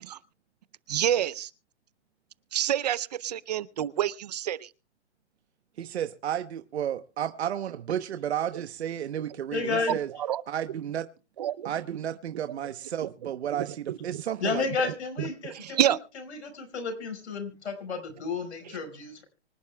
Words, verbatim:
Yes. Say that scripture again the way you said it. He says, I do, well, I'm, I don't want to butcher, but I'll just say it and then we can read it. He says, I do not, I do nothing of myself, but what I see, the, it's something yeah, like hey guys, that. Can we, can, can, yeah. we, can we go to Philippians two and talk about the dual nature of Jesus?